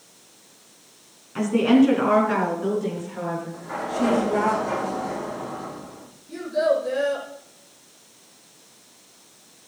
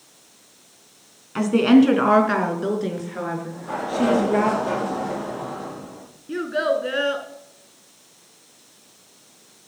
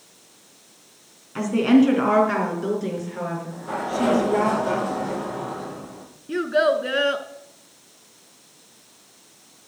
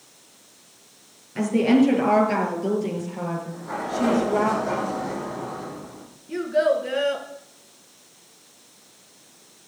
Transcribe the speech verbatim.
As they entered Argyle buildings, however, she was roused. You go, girl!